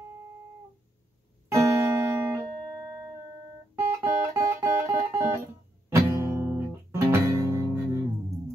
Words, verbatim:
(no speech)